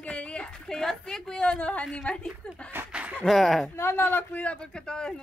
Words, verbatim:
Que, que yo sí cuido a los animalitos. No, no lo cuido porque todo es